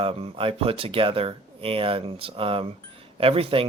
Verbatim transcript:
um, I put together, and um, everything